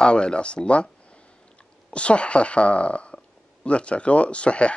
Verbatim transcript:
ئاوای لە ئەسڵە صحح زەرچەکەەوە صحح